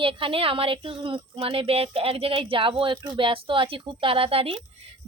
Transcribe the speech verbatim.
এখানে আমার একটু মানে এক জায়গায় যাব, একটু ব্যস্ত আছি খুব তাড়াতাড়ি।